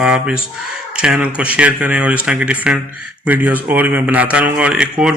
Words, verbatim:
आप इस चैनल को शेयर करें और इस तरह की डिफरेंट वीडियोस और मैं बनाता रहूँगा। और एक और